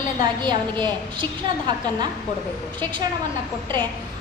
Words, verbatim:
ಮೊದಲನೇದಾಗಿ ಅವನಿಗೆ ಶಿಕ್ಷಣದ ಹಕ್ಕನ್ನು ಕೊಡಬೇಕು. ಶಿಕ್ಷಣವನ್ನು ಕೊಟ್ಟರೆ